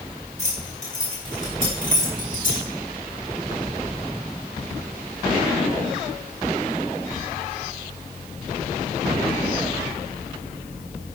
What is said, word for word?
(no speech)